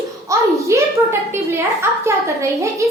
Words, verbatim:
और ये protective layer अब क्या कर रही है,